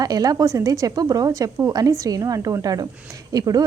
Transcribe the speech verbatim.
ఎలా పోసింది చెప్పు బ్రో చెప్పు అని శ్రీను అంటూ ఉంటాడు. ఇప్పుడు